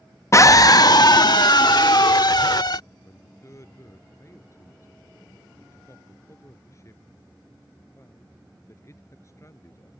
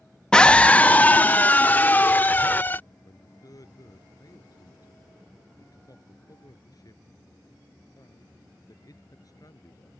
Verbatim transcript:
But the third verse, the ship found that it had stranded on